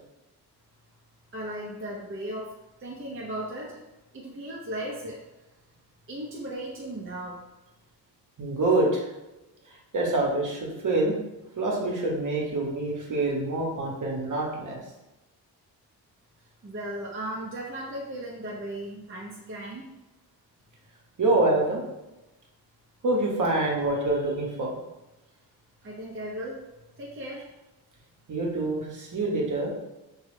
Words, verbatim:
I like that way of thinking about it. It feels less intimidating now. Good. That's how it should feel. Philosophy should make you me feel more confident, not less. Well, I'm definitely feeling that way. Thanks again. You're welcome. Hope you find what you're looking for. I think I will. Take care. You too. See you later.